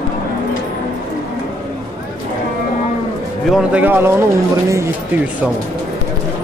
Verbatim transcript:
Bu yonidagi alovni o'n bir ming yetti yuz so'm.